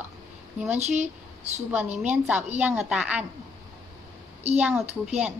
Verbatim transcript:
你们去书本里面找一样的答案，一样的图片，